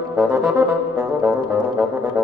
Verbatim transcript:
(no speech)